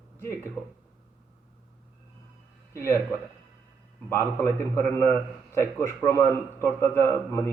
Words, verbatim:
যে কেহ ক্লিয়ার কথা বাল ফলাইতেন পারেন না চাক্ষুষ প্রমাণ তরতাজা মানে